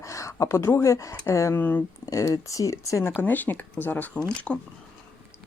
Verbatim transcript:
А по-друге, ці, цей наконечник, зараз хвилиночку,